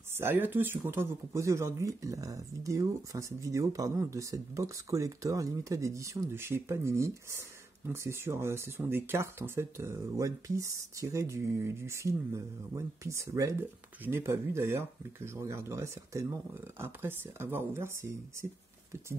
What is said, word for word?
Salut à tous, je suis content de vous proposer aujourd'hui la vidéo, enfin cette vidéo pardon, de cette box collector limited edition de chez Panini. Donc c'est sur, ce sont des cartes en fait euh, One Piece tirées du, du film euh, One Piece Red, que je n'ai pas vu d'ailleurs, mais que je regarderai certainement euh, après avoir ouvert ces, ces petites